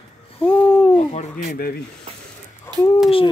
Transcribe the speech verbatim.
Woo. All part of the game, baby. Woo.